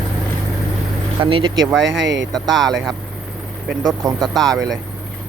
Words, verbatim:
คันนี้จะเก็บไว้ให้ตาต้าเลยครับเป็นรถของตาต้าไปเลย